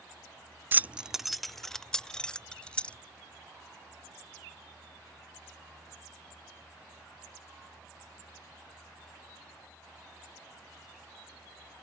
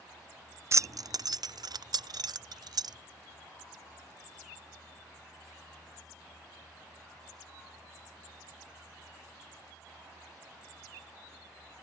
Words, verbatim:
(no speech)